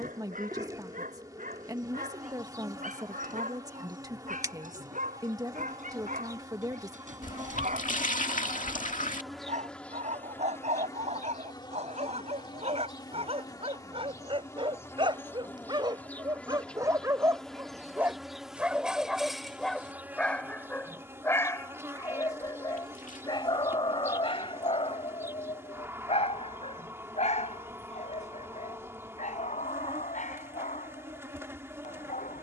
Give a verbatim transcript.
both my breeches pockets, and missing therefrom a set of tablets and a toothpick case, endeavored to account for their disappointment.